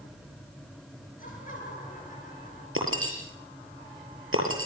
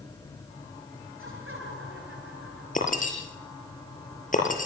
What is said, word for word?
(no speech)